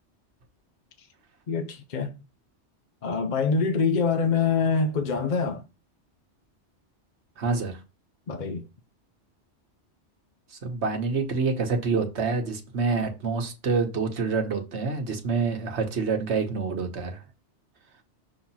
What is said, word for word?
ये ठीक है। बाइनरी ट्री के बारे में कुछ जानते हैं आप? हाँ सर। बताइए। सर बाइनरी ट्री एक ऐसा ट्री होता है जिसमें एटमोस्ट दो चिल्ड्रन होते हैं, जिसमें हर चिल्ड्रन का एक नोड होता है।